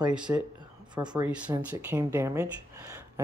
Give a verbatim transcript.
replace it for free since it came damaged.